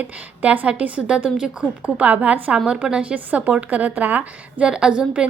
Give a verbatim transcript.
त्यासाठी सुद्धा तुमचे खूप खूप आभार. सामोर पण असेच सपोर्ट करत राहा. जर अजूनपर्यंत